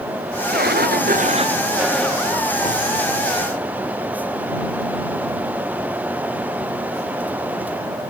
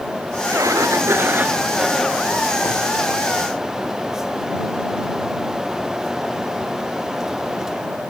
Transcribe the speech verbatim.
(no speech)